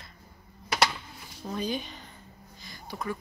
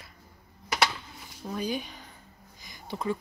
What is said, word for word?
Vous voyez? Donc le